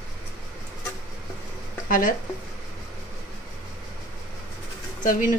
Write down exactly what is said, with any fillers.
हळद, चवीनुसार